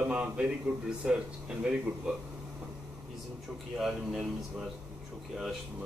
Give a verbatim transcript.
Very good research and very good work. Bizim çok iyi alimlerimiz var, çok iyi araştırma